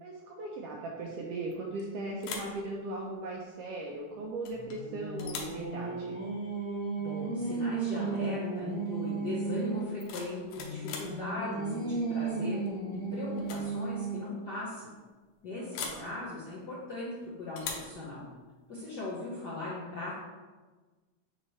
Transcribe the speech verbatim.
Mas como é que dá para perceber quando o estresse está virando algo mais sério, como depressão ou ansiedade? Bom, sinais de alerta incluem desânimo frequente, dificuldade em sentir prazer e preocupações que não passam. Nesses casos, é importante procurar um profissional. Você já ouviu falar em